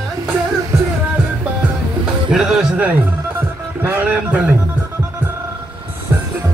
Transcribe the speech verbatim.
ഇടതുവശത്തായി പാളയം പള്ളി.